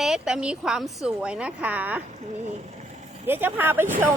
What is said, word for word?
เล็กแต่มีความสวยนะคะนี่เดี๋ยวจะพาไปชม